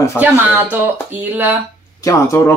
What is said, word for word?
chiamato il... Chiamato